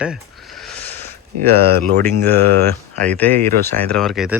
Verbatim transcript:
ఇక లోడింగ్ అయితే ఈరోజు సాయంత్రం వరకు అవుతుంది.